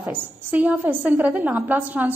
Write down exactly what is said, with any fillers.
s. C of s ங்கிறது Laplace transform